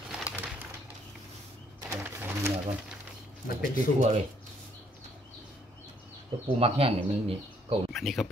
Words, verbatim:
นี่มาก่อนมันเป็นทั่วเลยตัวปูมักแห้งเนี่ยมันนี่เก่าอันนี้ก็